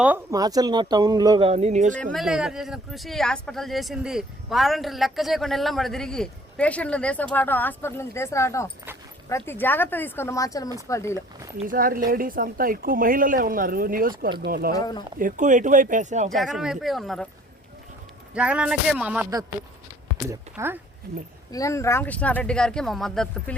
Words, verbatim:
Macherla town లో గానీ MLA గారు చేసిన కృషి, హాస్పిటల్ చేసింది, వాలంటీర్లు లెక్క చేయకుండా వెళ్ళాం మరి తిరిగి పేషెంట్లు దేశపోవడం, హాస్పిటల్ నుంచి దేశ రావడం, ప్రతి జాగ్రత్త తీసుకున్నాం మాచల్ మున్సిపాలిటీలో. ఈసారి లేడీస్ అంతా ఎక్కువ మహిళలే ఉన్నారు నియోజకవర్గంలో, ఎక్కువ ఎటువైపు జగన్ వైపే ఉన్నారు. జగన్ అన్నకే మా మద్దతు, రామకృష్ణారెడ్డి గారికి మా మద్దతు.